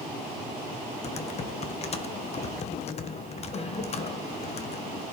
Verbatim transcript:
(no speech)